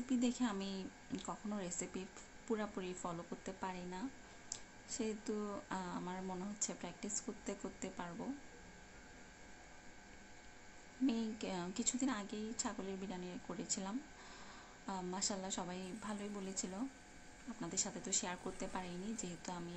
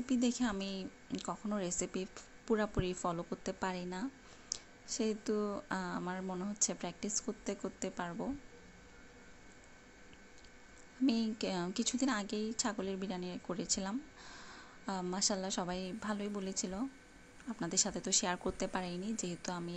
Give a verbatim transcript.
Recipe দেখে আমি কখনো রেসিপি পুরোপুরি ফলো করতে পারি না, সেহেতু আমার মনে হচ্ছে প্র্যাকটিস করতে করতে পারবো। আমি কিছুদিন আগেই ছাগলের বিরিয়ানি করেছিলাম, মাশাআল্লাহ সবাই ভালোই বলেছিল। আপনাদের সাথে তো শেয়ার করতে পারিনি, যেহেতু আমি